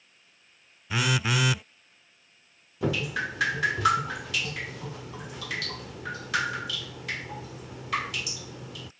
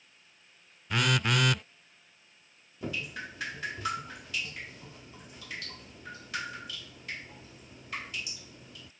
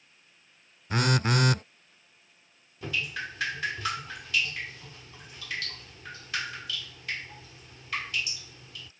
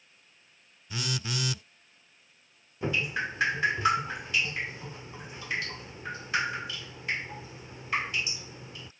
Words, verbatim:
(no speech)